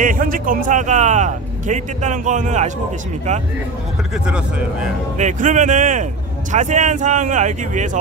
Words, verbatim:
예, 현직 검사가 개입됐다는 거는 아시고 계십니까? 뭐 그렇게 들었어요. 예. 네, 그러면은 자세한 사항을 알기 위해서